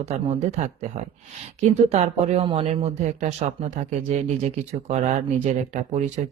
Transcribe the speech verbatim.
তার মধ্যে থাকতে হয়। কিন্তু তারপরেও মনের মধ্যে একটা স্বপ্ন থাকে যে নিজে কিছু করার, নিজের একটা পরিচয়